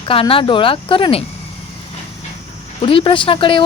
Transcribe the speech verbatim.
कानाडोळा करणे. पुढील प्रश्नाकडे